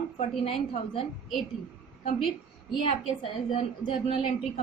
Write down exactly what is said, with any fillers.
Forty nine thousand eighty. Complete. ये आपके journal entry